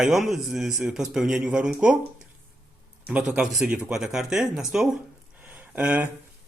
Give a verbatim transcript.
z, z, po spełnieniu warunku, bo to każdy sobie wykłada kartę na stół. E,